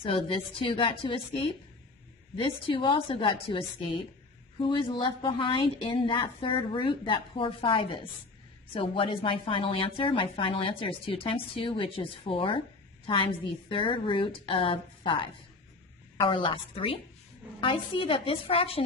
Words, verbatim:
So this two got to escape. This two also got to escape. Who is left behind in that third root? That poor five is. So what is my final answer? My final answer is two times two, which is four, times the third root of five. Our last three. I see that this fraction